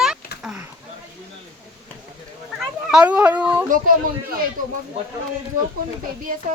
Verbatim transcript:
हळूहळू लोक मंकी येतो मग जो कोण बेबी असं